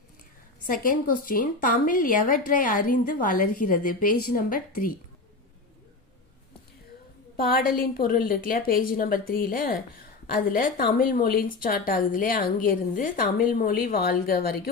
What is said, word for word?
Second question, Tamil எவற்றை அறிந்து வளர்கிறது? Page number three. பாடலின் பொருள் இருக்கு இல்லையா, பேஜ் நம்பர் த்ரீல அதுல தமிழ் மொழின்னு ஸ்டார்ட் ஆகுது இல்லையா, அங்கிருந்து தமிழ் மொழி வாழ்க வரைக்கும்